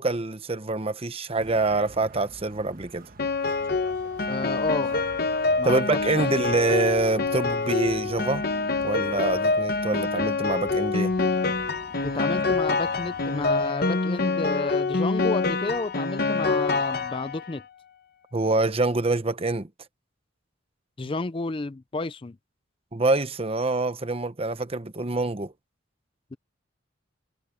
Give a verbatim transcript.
السيرفر مفيش حاجة رفعتها على السيرفر قبل كده. اه طب الباك اند اللي بتربط بيه جافا ولا دوت نت ولا اتعاملت مع باك اند ايه؟ اتعاملت مع باك نت مع باك اند جانجو قبل كده، واتعاملت مع مع دوت نت. هو جانجو ده مش باك اند؟ جانجو البايثون. بايثون اه فريم ورك، انا فاكر بتقول مونجو.